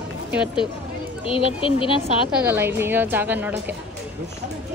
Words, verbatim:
ಇವತ್ತು ಇವತ್ತಿನ ದಿನ ಸಾಕಾಗಲ್ಲ ಇಲ್ಲಿ ಇರೋ ಜಾಗ ನೋಡೋಕ್ಕೆ.